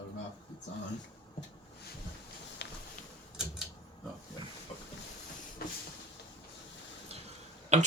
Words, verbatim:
Turn off, it's on. Okay. I'm